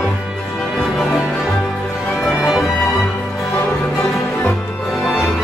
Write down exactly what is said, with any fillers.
(no speech)